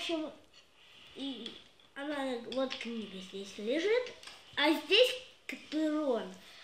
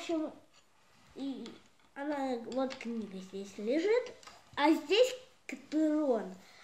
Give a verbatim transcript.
В общем, и она, вот книга здесь лежит, а здесь каперон.